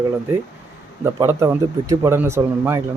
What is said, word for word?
வந்து இந்த படத்தை வந்து பிட்டு படம்னு சொல்லணுமா இல்லை